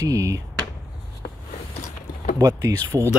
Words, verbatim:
see what these fold